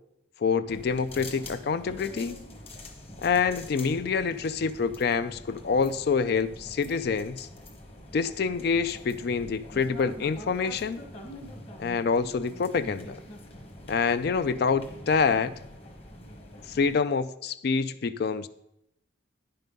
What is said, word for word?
for the democratic accountability. And the media literacy programs could also help citizens distinguish between the credible information and also the propaganda. And you know, without that, freedom of speech becomes